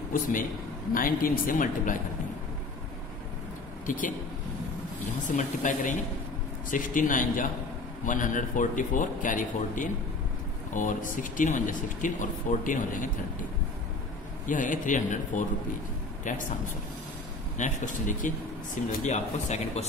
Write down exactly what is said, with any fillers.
उसमें नाइनटीन से मल्टीप्लाई कर देंगे। ठीक है, यहां से मल्टीप्लाई करेंगे, सिक्सटीन नाइन जा one hundred forty four, carry fourteen, और सिक्सटीन वन जा सिक्सटीन, और फोर्टीन हो जाएंगे थर्टी। यह है three hundred four rupees. That's answer. Next question देखिए। सिमिलरली आपको सेकंड क्वेश्चन